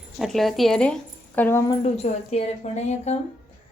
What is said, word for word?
એટલે અત્યારે કરવા માંડું છું અત્યારે પણ અહીંયા કામ